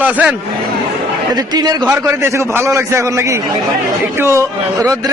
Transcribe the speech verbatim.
আছেন? টিনের ঘর করে দিয়েছে, খুব ভালো লাগছে এখন নাকি? একটু রোদ্রে